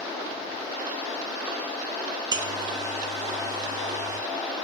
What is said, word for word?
(no speech)